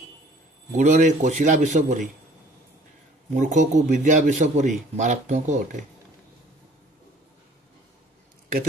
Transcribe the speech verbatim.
ଗୁଡ଼ରେ କୋଚିଲା ବିଷ ପରି, ମୂର୍ଖକୁ ବିଦ୍ୟା ବିଷ ପରି ମାରାତ୍ମକ ଅଟେ।